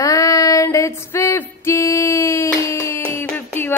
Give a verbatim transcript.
And it's fifty. fifty-one.